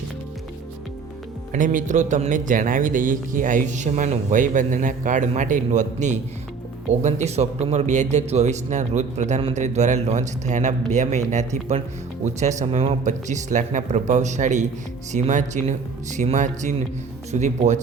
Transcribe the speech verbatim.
અને મિત્રો તમને જણાવી દઈએ કે આયુષ્યમાન વય વંદના કાર્ડ માટે નોંધણી ઓગણત્રીસ ઓક્ટોબર બે હજાર ચોવીસના રોજ પ્રધાનમંત્રી દ્વારા લોન્ચ થયાના બે મહિનાથી પણ ઓછા સમયમાં પચીસ લાખના પ્રભાવશાળી સીમાચિહ્ન સીમાચિહ્ન સુધી પહોંચી